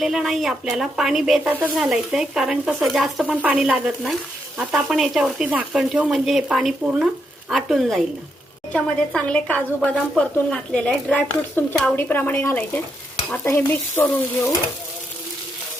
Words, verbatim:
नाही आपल्याला पाणी बेतातच घालायचं आहे, कारण कसं जास्त पण पाणी लागत नाही. आता आपण याच्यावरती झाकण ठेवू म्हणजे हे पाणी पूर्ण आटून जाईल. याच्यामध्ये चांगले काजू बदाम परतून घातलेले आहे. ड्रायफ्रुट्स तुमच्या आवडीप्रमाणे घालायचे. आता हे मिक्स करून घेऊ.